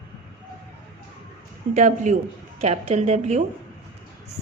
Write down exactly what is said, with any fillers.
W, capital W,